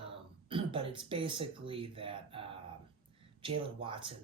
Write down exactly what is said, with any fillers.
Um, but it's basically that uh, Jalen Watson